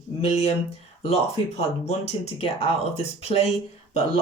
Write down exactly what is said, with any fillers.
million. A lot of people are wanting to get out of this play, but a lot